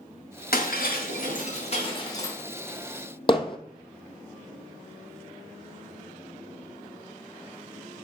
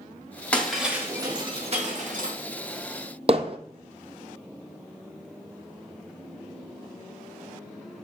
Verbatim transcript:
(no speech)